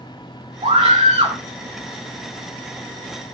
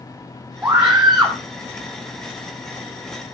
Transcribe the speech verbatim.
(no speech)